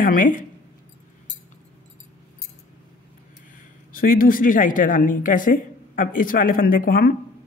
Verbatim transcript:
हमें सुई दूसरी साइड से डालनी है। कैसे? अब इस वाले फंदे को हम